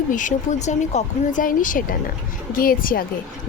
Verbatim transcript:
বিষ্ণুপুর যে আমি কখনো যাইনি সেটা না, গিয়েছি আগে,